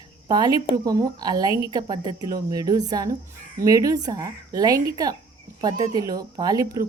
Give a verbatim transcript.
పాలిప్రూపము అలైంగిక పద్ధతిలో మెడూజాను, మెడూజా లైంగిక పద్ధతిలో పాలిప్రూప